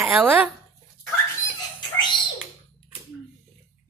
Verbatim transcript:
Ella? Cookies and cream!